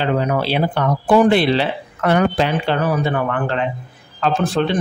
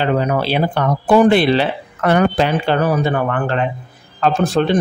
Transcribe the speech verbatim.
card வேணும், எனக்கு அக்கௌண்ட்டே இல்லை, அதனால் பேன் கார்டும் வந்து நான் வாங்கலை அப்படின்னு சொல்லிட்டு